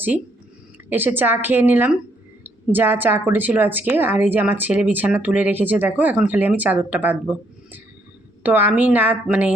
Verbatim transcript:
এসে চা খেয়ে নিলাম, যা চা করেছিল আজকে। আর এই যে আমার ছেলে বিছানা তুলে রেখেছে, দেখো এখন খালি আমি চাদরটা পাতবো। তো আমি না মানে